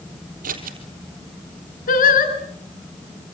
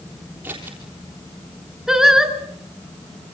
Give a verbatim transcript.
(no speech)